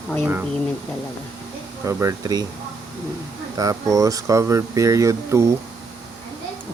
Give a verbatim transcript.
O, yung ah. payment talaga. Cover three. Hmm. Tapos, cover period two.